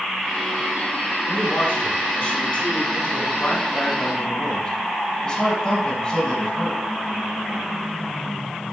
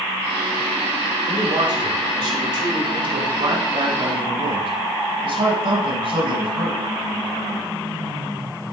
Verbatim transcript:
When he watched her as she retreated into a black bag out of the woods, his heart thumped at him so that it hurt.